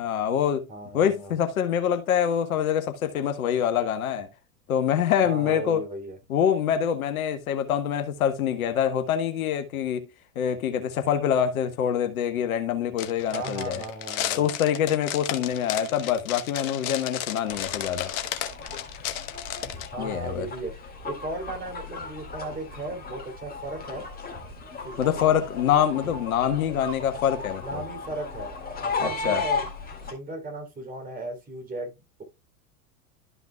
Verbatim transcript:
हाँ वो वही हाँ सबसे मेरे को लगता है वो सब जगह सबसे फेमस वही वाला गाना है। तो मैं हाँ हाँ, मेरे को वही वही है। वो मैं देखो मैंने सही बताऊं तो मैंने ऐसे सर्च नहीं किया था, होता नहीं कि कि कि कहते शफल पे लगा के छोड़ देते हैं कि रैंडमली कोई सा ही गाना हाँ चल हाँ जाए। हाँ हाँ तो हाँ। उस तरीके से मेरे को सुनने में आया था बस, बाकी मैंने उस दिन मैंने सुना नहीं है ज़्यादा। हाँ ये हाँ है बस। यही है। एक और गाना है, मतलब ये का एक है बहुत अच्छा, फर्क है। मतलब उसमें फर्क नाम, मतलब नाम ही गाने का फर्क है नाम मतलब। ही फर्क है। अच्छा। उसमें सिंगर का नाम सुजॉन है, एस यू जेड